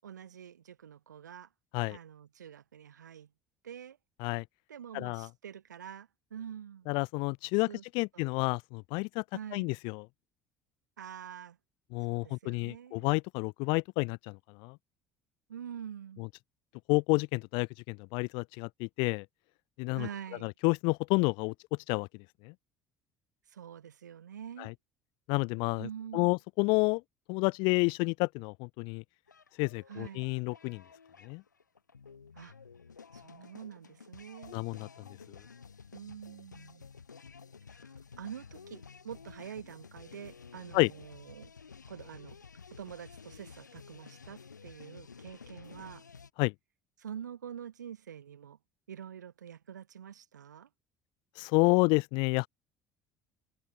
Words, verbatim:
同じ塾の子が、はい。あの、中学に入って、はい。で、もうただもう知ってるからうん。ただ、その中学そう受験っていうのそう。は、その倍率が高いんはい。ですよ。ああ、そうもうですほんとにごよね。ばいとかろくばいとかになっちゃうのかな。うーん。もうちょっと高校受験と大学受験とは倍率が違っていて、で、なので、だはい。から教室のほとんどが落ち落ちちゃうわけですね。そうですよね。はい。なので、まうーあ、そこん。のそこの友達で一緒にいたっていうのはほんとに、せいぜいごはい。にん、ろくにんですかね。あ、そんなもんなんですね。なもんだったんです。うーん。あの時、もっと早い段階で、あの、はい。こどあの、お友達と切磋琢磨したっていう経験は、はい。その後の人生にも色々と役立ちました？そうですね、や